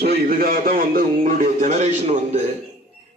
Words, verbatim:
so இதுக்காக தான் வந்து உங்களுடைய ஜெனரேஷன் வந்து